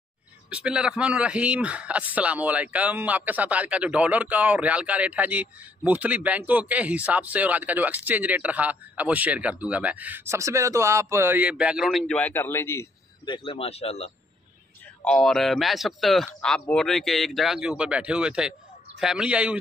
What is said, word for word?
बिस्मिल्लाहिर्रहमानिर्रहीम, अस्सलामुअलैकुम। आपके साथ आज का जो डॉलर का और रियाल का रेट है जी, मुख्तलिफ बैंकों के हिसाब से और आज का जो एक्सचेंज रेट रहा वो शेयर कर दूंगा मैं। सबसे पहले तो आप ये बैकग्राउंड इंजॉय कर लें जी, देख लें माशाल्लाह। और मैं इस वक्त आप बोल रहे हैं कि एक जगह के ऊपर बैठे हुए थे, फैमिली आई हुई